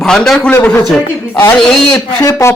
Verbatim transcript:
ভান্ডার খুলে বসেছে আর এই সে